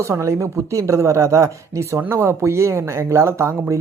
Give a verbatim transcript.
சொன்னாலையுமே புத்தின்றது வராதா? நீ சொன்ன பொய்யே எங்களால் தாங்க முடியல.